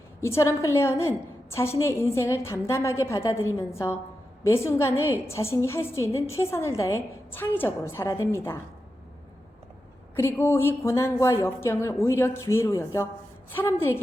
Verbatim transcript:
이처럼 클레어는 자신의 인생을 담담하게 받아들이면서 매 순간을 자신이 할 수 있는 최선을 다해 창의적으로 살아냅니다. 그리고 이 고난과 역경을 오히려 기회로 여겨 사람들에게